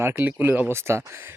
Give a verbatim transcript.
নারকেলি কুলের অবস্থা